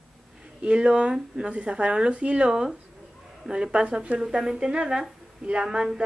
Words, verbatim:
Hilo, no se zafaron los hilos, no le pasó absolutamente nada. Y la manta